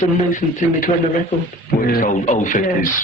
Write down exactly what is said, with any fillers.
the nuisance in between the records. Well, it's old, old fifties. Yeah.